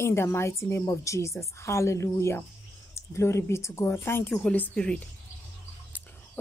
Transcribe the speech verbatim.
in the mighty name of Jesus. Hallelujah. Glory be to God. Thank you, Holy Spirit.